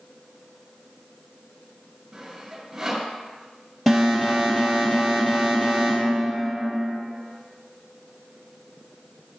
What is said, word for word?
(no speech)